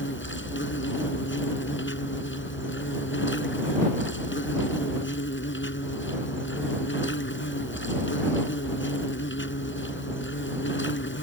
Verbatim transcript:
(no speech)